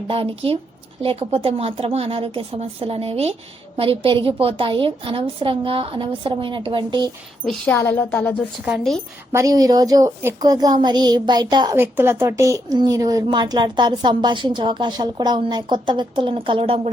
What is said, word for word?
పడడానికి, లేకపోతే మాత్రము అనారోగ్య సమస్యలు అనేవి మరి పెరిగిపోతాయి. అనవసరంగా అనవసరమైనటువంటి విషయాలలో తలదూర్చకండి. మరియు ఈరోజు ఎక్కువగా మరి బయట వ్యక్తులతోటి మీరు మాట్లాడతారు, సంభాషించే అవకాశాలు కూడా ఉన్నాయి. కొత్త వ్యక్తులను కలవడం కూడా